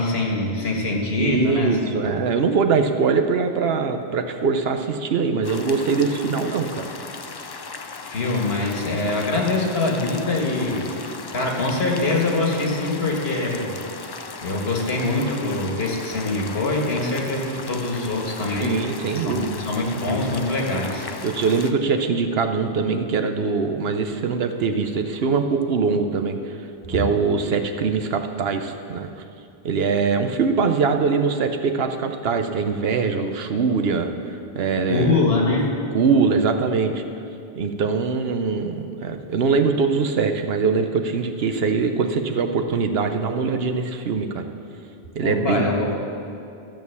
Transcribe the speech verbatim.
sem, sem sentido, né? Isso, é. Eu não vou dar spoiler pra, pra, pra te forçar a assistir aí, mas eu não gostei desse final não, cara. Viu, mas é, eu agradeço pela dica e, cara, com certeza eu vou assistir sim, porque eu gostei muito do, desse que você me indicou e tenho certeza que todos os outros também sim, são, são muito bons, muito legais. Eu, te, eu lembro que eu tinha te indicado um também que era do... mas esse você não deve ter visto, esse filme é um pouco longo também, que é o Sete Crimes Capitais, né? Ele é um filme baseado ali nos Sete Pecados Capitais, que é inveja, luxúria, é, gula, né? Gula, exatamente. Então, é, eu não lembro todos os sete, mas eu lembro que eu te indiquei isso aí. E quando você tiver a oportunidade, dá uma olhadinha nesse filme, cara. Ele é bem...